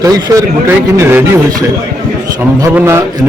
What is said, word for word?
তেইশের গোটেইখিনি ৰেডি হৈছে সম্ভাৱনা